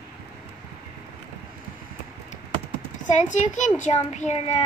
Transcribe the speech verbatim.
Since you can jump here now,